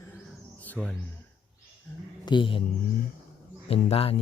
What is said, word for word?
ส่วนที่เห็นเป็นบ้าน